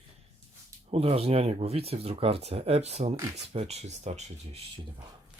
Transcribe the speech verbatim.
Udrażnianie głowicy w drukarce Epson X P trzysta trzydzieści dwa.